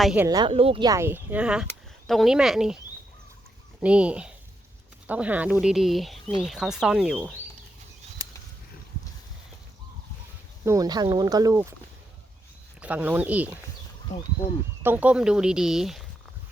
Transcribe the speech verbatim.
เห็นแล้วลูกใหญ่นะคะตรงนี้แม่นี่นี่ต้องหาดูดีๆนี่เขาซ่อนอยู่นู่นทางนู้นก็ลูกฝั่งนู้นอีกต้องก้มต้องก้มดูดี